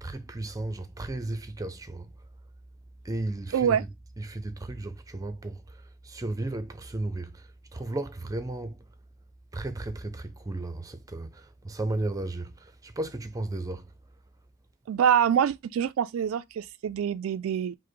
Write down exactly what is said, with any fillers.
très puissant, genre très efficace, tu vois. Et il fait, Ouais. il fait des trucs, genre, tu vois, pour survivre et pour se nourrir. Je trouve l'orque vraiment très, très, très, très cool, là, dans cette, euh, dans sa manière d'agir. Je sais pas ce que tu penses des orques. Bah, moi, j'ai toujours pensé des orques que c'était des, des, des,